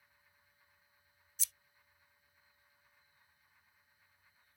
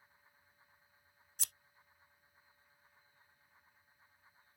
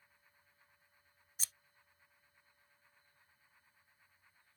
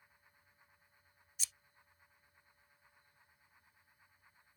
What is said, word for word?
(no speech)